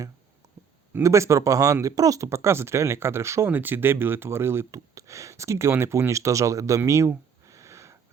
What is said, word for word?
Не без пропаганди, просто показують реальні кадри, що вони ці дебіли творили тут. Скільки вони поуніштажали домів,